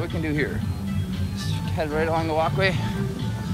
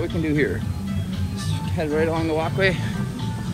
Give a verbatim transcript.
What we can do here, just head right along the walkway.